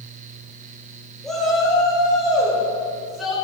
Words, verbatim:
(no speech)